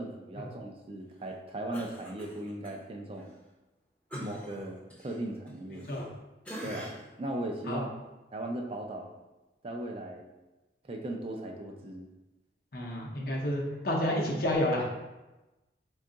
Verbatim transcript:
府要重视台台湾的产业，不应该偏重某个特定产业。没错。对啊，那我也希望台湾这宝岛在未来可以更多彩多姿。嗯，应该是大家一起加油啦。